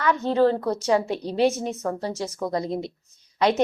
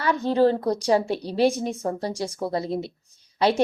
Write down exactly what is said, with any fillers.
Star heroine కు వచ్చేంత image ని సొంతం చేసుకోగలిగింది. అయితే